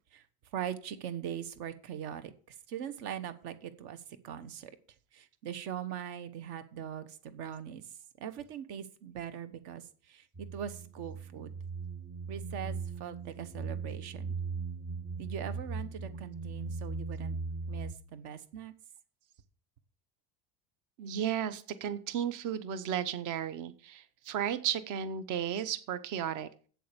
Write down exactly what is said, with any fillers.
Fried chicken days were chaotic. Students lined up like it was a concert. The shawmai, the hot dogs, the brownies, everything tastes better because it was school food. Recess felt like a celebration. Did you ever run to the canteen so you wouldn't miss the best snacks? Yes, the canteen food was legendary. Fried chicken days were chaotic.